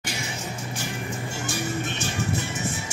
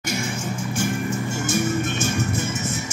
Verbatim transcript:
(no speech)